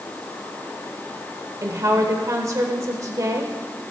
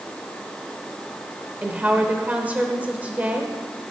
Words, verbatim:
And how are the crown servants of today?